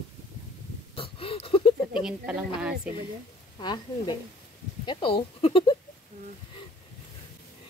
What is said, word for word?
Sa tingin pa lang maasim. Ha? Hindi. Ito.